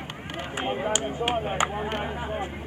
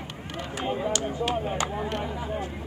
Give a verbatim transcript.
One guy in front, one guy in front.